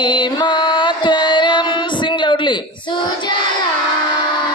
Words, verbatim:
Matharam, sing loudly.